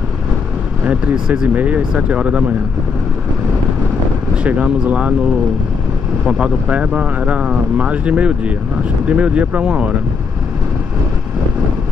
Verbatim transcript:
entre seis e meia e sete horas da manhã. Chegamos lá no Pontal do Peba, era mais de meio-dia, acho que de meio-dia para uma hora.